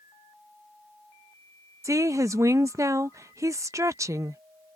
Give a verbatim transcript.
See his wings now? He's stretching.